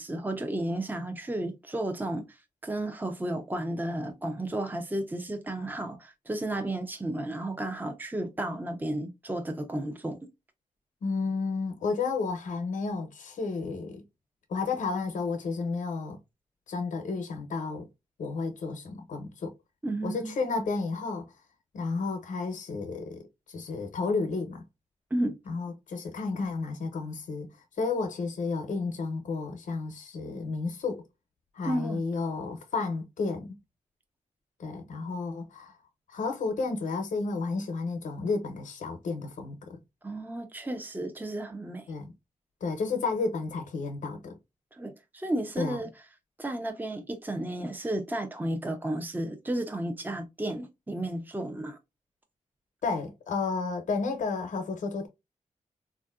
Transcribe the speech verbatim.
时候就已经想要去做这种跟和服有关的工作，还是只是刚好就是那边请人，然后刚好去到那边做这个工作？嗯，我觉得我还没有去，我还在台湾的时候，我其实没有真的预想到我会做什么工作。嗯，我是去那边以后，然后开始就是投履历嘛，嗯，然后就是看一看有哪些公司，所以我其实有应征过像是民宿，还有饭店，嗯，对，然后和服店主要是因为我很喜欢那种日本的小店的风格。哦，确实就是很美。对，对，就是在日本才体验到的。对，所以你是在那边一整年也是在同一个公司，就是同一家店里面做吗？对，呃，对，那个和服出租